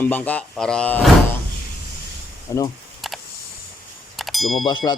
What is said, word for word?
bangka para ano lumabas lahat